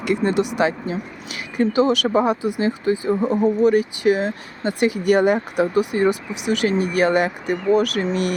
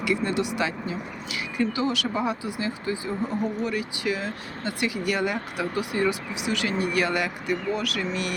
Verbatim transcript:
яких недостатньо. Крім того, ще багато з них хтось говорить на цих діалектах, досить розповсюджені діалекти. Боже мій.